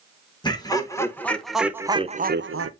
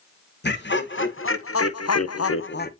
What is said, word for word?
(no speech)